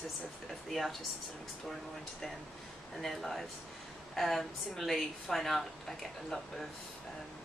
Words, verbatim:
Of, of the artists and sort of exploring more into them and their lives. Um, similarly, fine art, I get a lot of um,